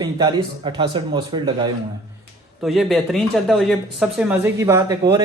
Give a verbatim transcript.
पैंतालीस अठासठ मॉस्फेट लगाए हुए हैं। तो ये बेहतरीन चलता है। और ये सबसे मज़े की बात एक और है